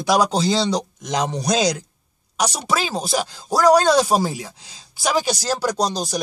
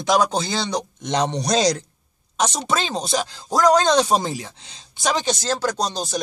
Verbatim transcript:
estaba cogiendo la mujer a su primo. O sea, una vaina de familia. ¿Sabe que siempre cuando se le